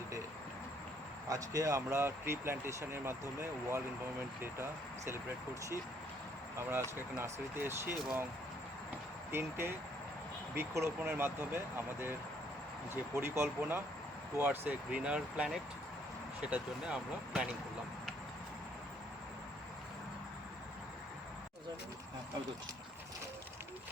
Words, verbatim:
Day. আজকে আমরা tree প্ল্যান্টেশনের মাধ্যমে ওয়ার্ল্ড এনভায়রনমেন্ট ডেটা সেলিব্রেট করছি। আমরা আজকে একটা নার্সারিতে এসেছি এবং তিনটে বৃক্ষরোপণের মাধ্যমে আমাদের যে পরিকল্পনা টুয়ার্ডস এ গ্রিনার প্ল্যানেট সেটার জন্য আমরা প্ল্যানিং করলাম। হ্যাঁ আমি